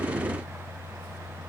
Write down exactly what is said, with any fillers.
(no speech)